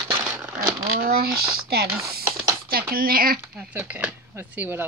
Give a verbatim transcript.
Oh, that is stuck in there. That's okay. Let's see what else.